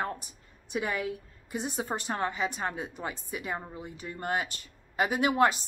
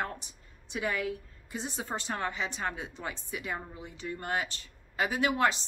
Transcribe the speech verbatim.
out today because this is the first time I've had time to like sit down and really do much other than watch